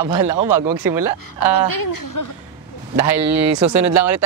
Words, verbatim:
Kabahan ako bago magsimula. Uh, dahil susunod lang ulit